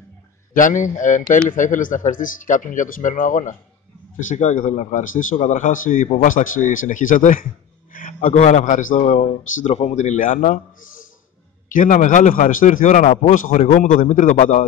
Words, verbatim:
Γιάννη, εν τέλει, θα ήθελες να ευχαριστήσεις και κάποιον για το σημερινό αγώνα? Φυσικά και θέλω να ευχαριστήσω. Καταρχάς, η υποβάσταξη συνεχίζεται. Ακόμα να ευχαριστώ σύντροφό μου την Ηλιάνα. Και ένα μεγάλο ευχαριστώ ήρθε η ώρα να πω στο χορηγό μου τον Δημήτρη τον Παντα...